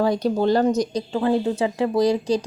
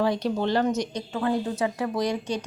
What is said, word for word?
সবাইকে বললাম যে একটুখানি দু চারটে বইয়ের কেটে